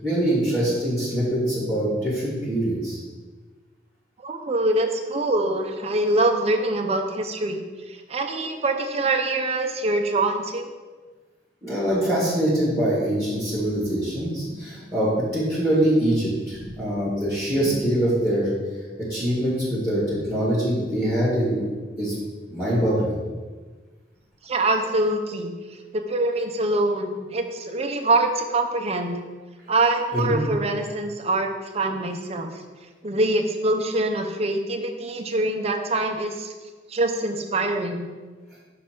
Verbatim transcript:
really interesting snippets about different periods. Oh, that's cool. I love learning about history. Any particular eras you're drawn to? Well, I'm fascinated by ancient civilizations, uh, particularly Egypt. Um, the sheer scale of their achievements with the technology they had in is mind-boggling. Yeah, absolutely. The pyramids alone, it's really hard to comprehend. I'm more of a Renaissance art fan myself. The explosion of creativity during that time is just inspiring.